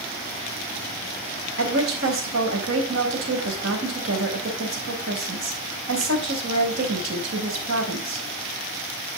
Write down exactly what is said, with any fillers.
At which festival a great multitude was gotten together of the principal persons, and such as were of dignity to his province.